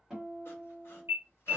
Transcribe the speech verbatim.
(no speech)